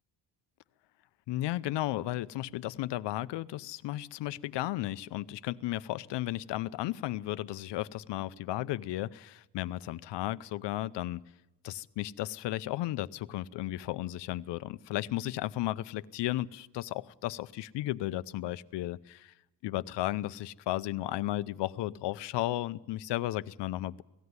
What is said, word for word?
Ja, genau, weil zum Beispiel das mit der Waage, das mache ich zum Beispiel gar nicht. Und ich könnte mir vorstellen, wenn ich damit anfangen würde, dass ich öfters mal auf die Waage gehe, mehrmals am Tag sogar, dann dass mich das vielleicht auch in der Zukunft irgendwie verunsichern würde. Und vielleicht muss ich einfach mal reflektieren und das auch das auf die Spiegelbilder zum Beispiel übertragen, dass ich quasi nur einmal die Woche drauf schaue und mich selber, sage ich mal, noch mal